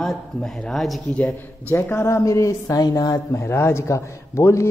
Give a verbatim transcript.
महाराज की जय। जयकारा मेरे साईनाथ महाराज का। बोलिए।